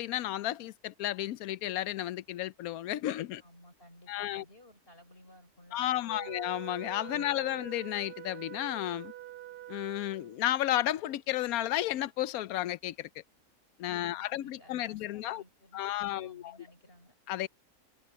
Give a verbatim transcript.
ஏன்னா நான் தான் ஃபீஸ் கட்டல அப்படின்னு சொல்லிட்டு எல்லாரும் என்ன வந்து கிண்டல் பண்ணுவாங்க. ஆமா. ஆ. கண்டிப்பாங்க. அதே ஒரு தலகுனிவா இருக்கும்ல. ஆமாங்க, ஆமாங்க. அதனால தான் வந்து என்ன ஆயிட்டுது அப்படின்னா, ம் நான் அவ்வளோ அடம் பிடிக்கிறதுனால தான் என்ன போ சொல்றாங்க கேட்கறக்கு. அ ம். அடம் க பிடிக்காம இருந்திருந்தா கஷ்டமா இருக்கு. ஆ. ம். அப்படின்னு நெனைக்கிறாங்க. அதே